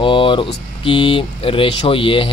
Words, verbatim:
और उसकी रेशो ये है